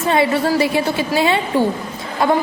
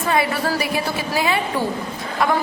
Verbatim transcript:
Hydrogen देखें तो कितने हैं, टू। अब हम